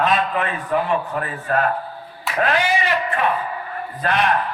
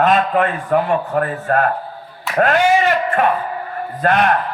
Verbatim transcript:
না কই জমক করে যা, এই রেখা যা।